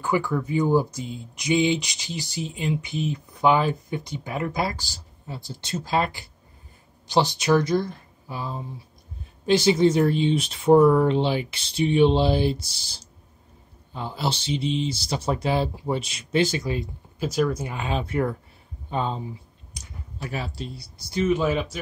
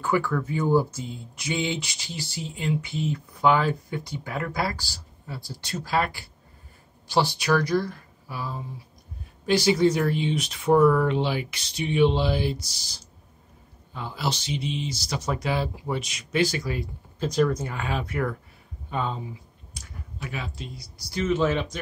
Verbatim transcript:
Quick review of the J H T C N P five fifty battery packs. That's a two pack plus charger. Um, basically they're used for like studio lights, uh, L C Ds, stuff like that, which basically fits everything I have here. Um, I got the studio light up there.